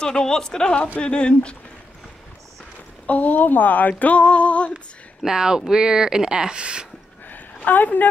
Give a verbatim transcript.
don't know what's gonna happen, and oh my god. Now we're in F. I've never